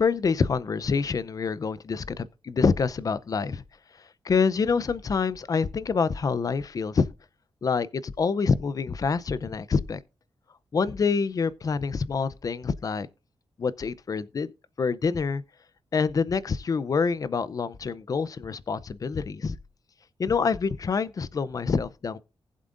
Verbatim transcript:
For today's conversation, we are going to discuss, discuss about life. Because, you know, sometimes I think about how life feels like it's always moving faster than I expect. One day you're planning small things like what to eat for, di- for dinner, and the next you're worrying about long term goals and responsibilities. You know, I've been trying to slow myself down,